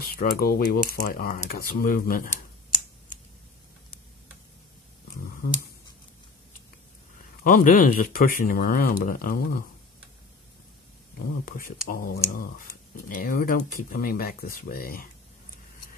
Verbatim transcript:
Struggle, we will fight. Alright, I got some movement. Mm-hmm. All I'm doing is just pushing him around, but I, I want to I want to push it all the way off. No, don't keep coming back this way.